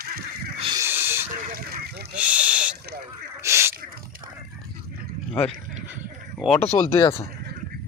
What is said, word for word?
আর auto চলতে আছে।